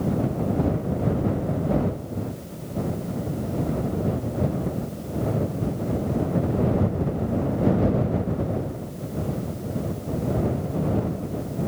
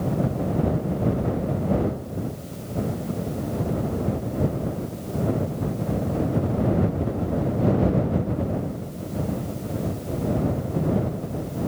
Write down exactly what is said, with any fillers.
(no speech)